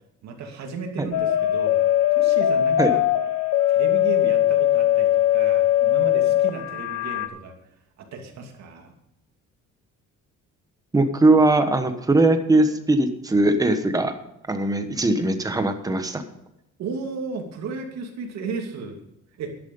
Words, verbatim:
また始めてはい。るんですけど、トッシーさんなんかはい。テレビゲームやったことあったりとか、今まで好きなテレビゲームとかあったりしますか？僕は、あの、プロ野球スピリッツエースが、あの、め、一時期めっちゃハマってました。おおー、プロ野球スピーツエース。え、